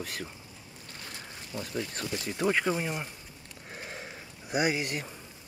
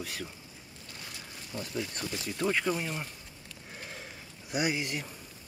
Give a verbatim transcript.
Все. Вот, смотрите, сколько цветочков у него. Завязи.